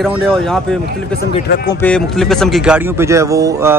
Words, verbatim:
ground है और यहाँ पे मुख्तलिफ़ किस्म के ट्रकों पे मुख्तलिफ़ किस्म की गाड़ियों पे जो है वो